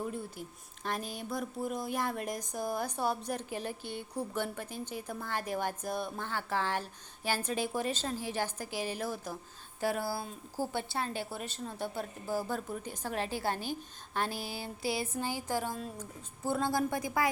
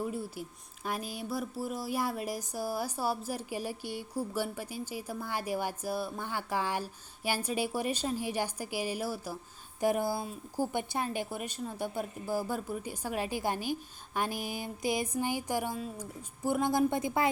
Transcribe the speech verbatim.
एवढी होती. आणि भरपूर ह्यावेळेस असं ऑब्झर्व केलं की खूप गणपतींच्या इथं महादेवाचं, महाकाल यांचं डेकोरेशन हे जास्त केलेलं होतं. तर खूपच छान डेकोरेशन होतं पर भरपूर सगळ्या ठिकाणी. आणि तेच नाही तर पूर्ण गणपती पाय